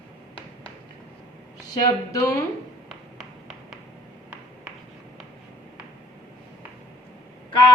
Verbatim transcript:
शब्दों का